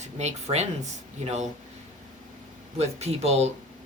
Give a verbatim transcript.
make friends, you know, with people